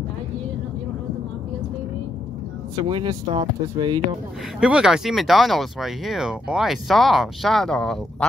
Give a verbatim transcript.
So we just stopped this video. People got see McDonald's right here. Oh, I saw. Shout out.